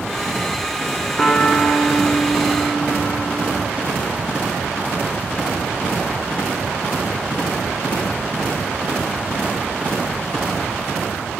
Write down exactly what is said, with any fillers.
(no speech)